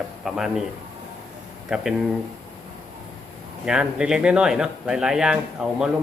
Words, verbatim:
ประมาณนี้ก็เป็นงานเล็กๆน้อยๆเนาะหลายๆอย่างเอามา